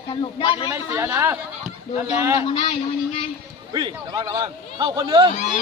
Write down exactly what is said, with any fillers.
จะหลบได้ไหมไม่เสียนะดูจงได้ยังไงไงระวังระวังเข้าคนนึง